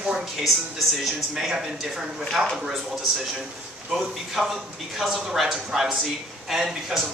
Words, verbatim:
important cases and decisions may have been different without the Griswold decision, both because of, because of the right to privacy and because of